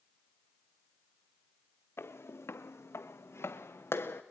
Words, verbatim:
(no speech)